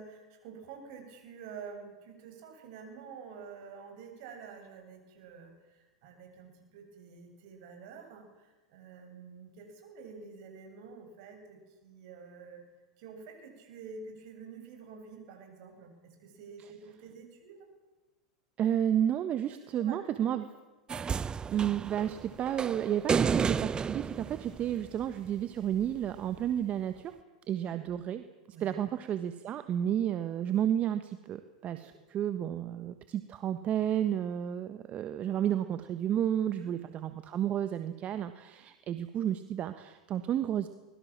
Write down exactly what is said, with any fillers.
Je comprends que tu, heu, tu te sens finalement, heu, en décalage avec, heu, avec un petit peu tes tes valeurs. Hem, quels sont les les éléments en fait qui, heu, qui ont fait que tu es que tu es venu vivre en ville par exemple? Est-ce que c'est c'est pour tes études? Heu, non, mais justement, en fait, moi, mmh, bah, j'étais pas, heu, il y avait pas quelque chose de particulier, c'est qu'en fait, j'étais justement je vivais sur une île en plein milieu de la nature et j'ai adoré. C'était la Ouais. première fois que je faisais ça, mais heu, je m'ennuyais un petit peu parce que bon, heu, petite trentaine, heu heu, j'avais envie de rencontrer du monde, je voulais faire des rencontres amoureuses, amicales et du coup, je me suis dit: «Ben, tentons une grosse